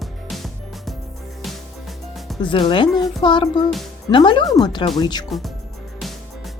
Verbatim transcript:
Зеленою фарбою намалюємо травичку.